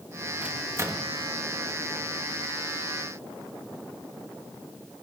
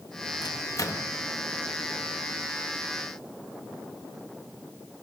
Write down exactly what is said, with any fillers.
(no speech)